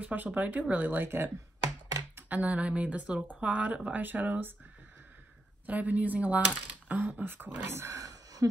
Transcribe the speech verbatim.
special, but I do really like it. And then I made this little quad of eyeshadows that I've been using a lot. Oh, of course.